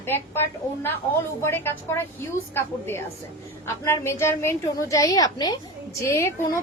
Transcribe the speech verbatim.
Back part ওড়না all ওভারে কাজ করা হিউজ কাপড় দেয়া আছে। আপনার মেজারমেন্ট অনুযায়ী আপনি যে কোনো